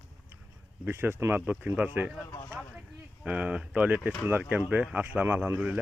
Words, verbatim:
বিশ্বস্তমার দক্ষিণ পাশে toilet standard ক্যাম্পে আসলাম আলহামদুলিল্লাহ।